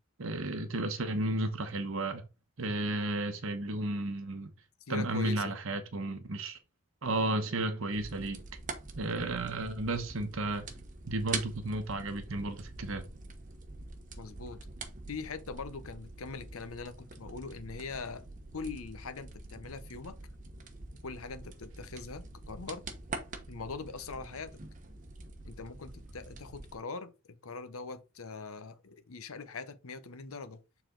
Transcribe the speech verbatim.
آه، تبقى سايب لهم ذكرى حلوة. آه، سايب لهم. انت سيرة مأمن على كويسة. حياتهم، مش اه سيرة كويسة ليك. آه، بس انت، دي برضو كانت نقطة عجبتني برضو في الكتاب. مظبوط. في حتة برضو كان بتكمل الكلام اللي انا كنت بقوله، ان هي كل حاجة انت بتعملها في يومك، كل حاجة انت بتتخذها كقرار، الموضوع ده بيأثر على حياتك. انت ممكن تت- تاخد قرار، القرار دوت آه، يشقلب حياتك مية وتمانين درجة.